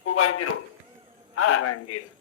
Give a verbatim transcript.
two one zero. Ha? two one zero.